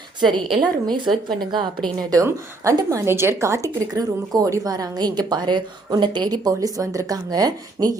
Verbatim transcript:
சரி எல்லாருமே சர்ச் பண்ணுங்க அப்படின்னதும் அந்த மேனேஜர் கார்த்திக் இருக்கிற ரூமுக்கு ஓடி வராங்க. இங்கே பாரு, உன்னை தேடி போலீஸ் வந்திருக்காங்க, நீ